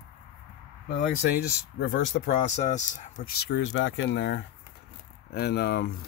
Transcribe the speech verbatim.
But like I say, you just reverse the process, put your screws back in there, and um,